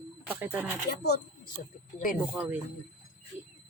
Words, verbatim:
Pakita natin. Yapot. Sa bukawin.